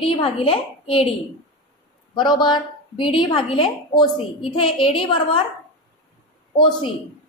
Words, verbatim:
D भागिले AD बरोबर BD भागिले ओसी. इथे एडी बरोबर ओसी